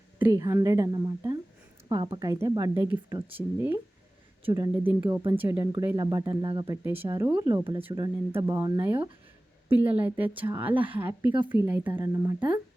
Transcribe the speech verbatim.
Three hundred అన్నమాట. పాపకైతే birthday gift వచ్చింది. చూడండి దీనికి ఓపెన్ చేయడానికి కూడా ఇలా బటన్ లాగా పెట్టేశారు. లోపల చూడండి ఎంత బాగున్నాయో. పిల్లలైతే చాలా హ్యాపీగా ఫీల్ అవుతారన్నమాట.